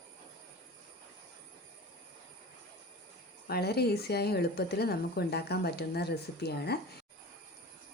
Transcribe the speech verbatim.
വളരെ ഈസിയായും എളുപ്പത്തിൽ നമുക്ക് ഉണ്ടാക്കാൻ പറ്റുന്ന റെസിപ്പിയാണ്.